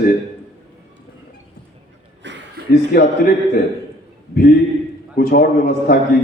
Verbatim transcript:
इसके अतिरिक्त भी कुछ और व्यवस्था की